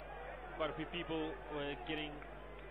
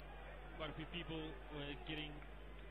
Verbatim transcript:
Quite a few people were getting